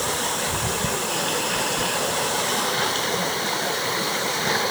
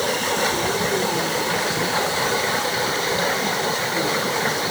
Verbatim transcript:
(no speech)